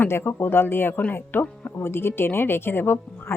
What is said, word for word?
দেখো কোদাল দিয়ে এখন একটু ওদিকে টেনে রেখে দেবো।